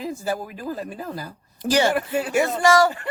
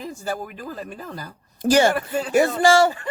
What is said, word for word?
Is that what we're doing? Let me know now. Yeah, it's no.